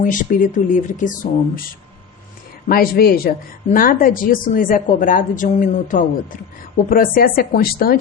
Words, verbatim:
um espírito livre que somos. Mas veja, nada disso nos é cobrado de um minuto a outro. O processo é constante